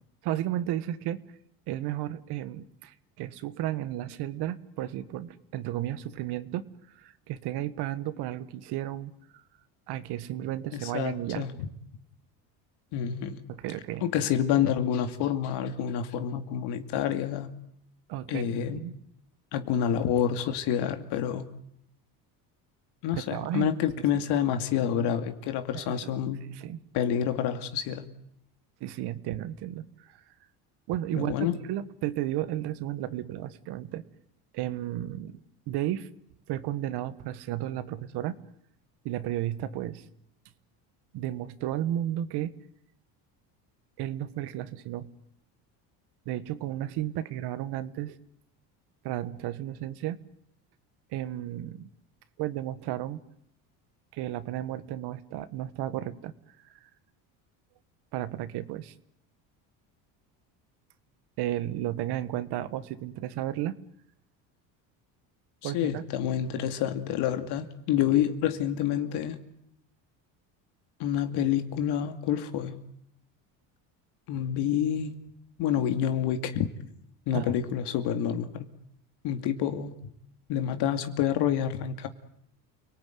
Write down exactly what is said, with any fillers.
O sea, básicamente dices que es mejor em, que sufran en la celda, por decir, por, entre comillas, sufrimiento, que estén ahí pagando por algo que hicieron, a que simplemente se vayan y Exacto. ya. Ujú. Ok, ok, O que sirvan de alguna forma, alguna forma comunitaria, ok. eh, alguna labor social, pero no Que sé, a menos que trabajen. el crimen sea demasiado grave, que la persona sea un Sí, sí, peligro para la sociedad. sí, sí, entiendo, entiendo. Bueno, Pero igual la bueno, película, te, te digo el resumen de la película, básicamente. Em, Dave fue condenado por asesinato de la profesora y la periodista, pues, demostró al mundo que él no fue el que la asesinó. De hecho, con una cinta que grabaron antes para demostrar su inocencia, em, pues demostraron que la pena de muerte no está, no estaba correcta. Para, para que, pues, eh, lo tengas en cuenta o si te interesa verla, sí, porque está muy interesante, la verdad. Yo vi recientemente una película, ¿cuál fue? Vi, bueno, vi John Wick, una ajá, película súper normal. Un tipo le mata a su perro y arranca